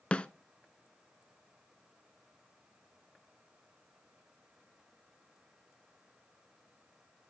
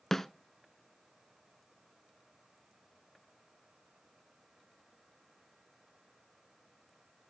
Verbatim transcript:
(no speech)